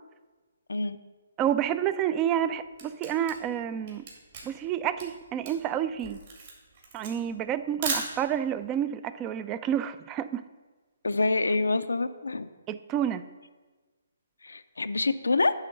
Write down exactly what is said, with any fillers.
إمم. وباحب مثلًا إيه، يعني باح بُصّي أنا آمم، بُصّي في أكل أنا أنفة أوي فيه، يعني بجد ممكن أكره اللي قدّامي في الأكل واللي بياكلوه فاهمة؟ زي إيه مثلًا؟ التونة. ما بتحبيش التونة؟